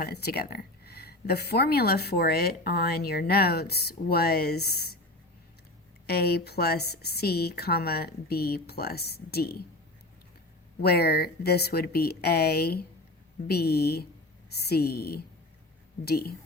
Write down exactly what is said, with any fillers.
components together. The formula for it on your notes was A plus C, comma, B plus D, where this would be A, B, C, D.